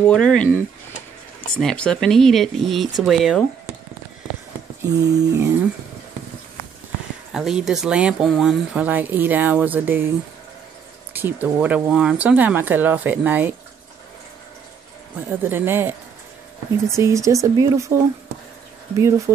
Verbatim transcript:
water and snaps up and eat it. He eats well. And I leave this lamp on for like eight hours a day. Keep the water warm. Sometimes I cut it off at night. But other than that, you can see he's just a beautiful, beautiful